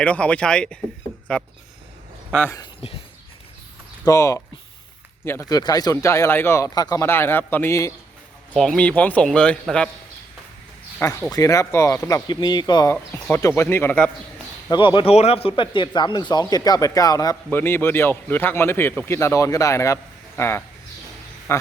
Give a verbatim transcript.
เนาะเอาไว้ใช้ครับอ่ะก็เนี่ยถ้าเกิดใครสนใจอะไรก็ทักเข้ามาได้นะครับตอนนี้ของมีพร้อมส่งเลยนะครับอ่ะโอเคนะครับก็สำหรับคลิปนี้ก็ขอจบไว้ที่นี้ก่อนนะครับแล้วก็เบอร์โทรนะครับศูนย์ แปด เจ็ด สาม หนึ่ง สอง เจ็ด เก้า แปด เก้านะครับเบอร์นี้เบอร์เดียวหรือทักมาในเพจสมคิดนาดอนก็ได้นะครับอ่า